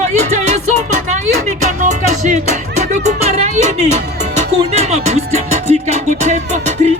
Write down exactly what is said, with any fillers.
ite yeso mana ini kanoka shika. Kadoku mara ini. Kuna mabusta. Tika go tempa. Three